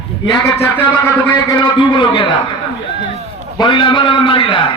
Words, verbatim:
यहाँ के चर्चा बा का तो कहे के दू गो लोग के दा बोलिला मारा मारिला